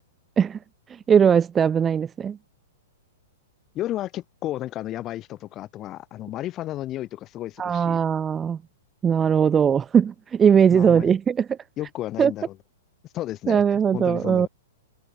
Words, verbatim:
夜はちょっと危ないんですね。夜は結構なんかあのやばい人とか、あとはあのマリファナの匂いとかすごいするし、ああ、なるほど。イメージまああんまり通り。良くはないんだろうな。そうですね。なるほど。本当にそんな。うん。